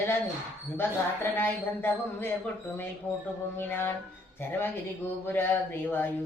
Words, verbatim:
നിപഗാത്രനായി ബന്ധവും വേർപൊട്ടു മേൽപോട്ടു പൊങ്ങിനാൻ ചരമഗിരി ഗോപുരാഗ്രീവായു